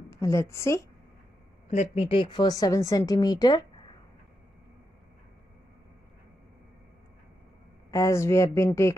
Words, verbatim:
Let's see. Let me take first seven centimeter. As we have been taking